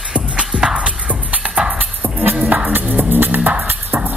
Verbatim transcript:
(no speech)